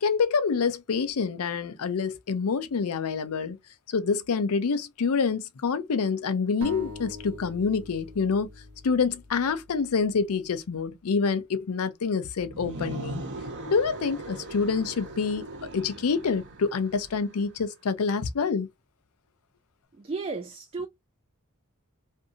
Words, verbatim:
can become less patient and uh, less emotionally available. So this can reduce students' confidence and willingness to communicate. You know, students often sense a teacher's mood, even if nothing is said openly. Do you think a student should be uh, educated to understand teachers' struggle as well? Yes,